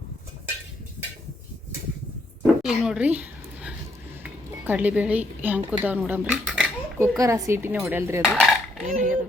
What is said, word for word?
ಈಗ ನೋಡ್ರಿ ಕಡಲೆಬೇಳೆ ಹೆಂಗೆ ಕುದ್ದಾವ ನೋಡಮ್ರಿ. ಕುಕ್ಕರ್ ಆ ಸೀಟಿನೇ ಹೊಡೆಯಲ್ರಿ, ಅದು ಏನು ಆಗ್ಯದ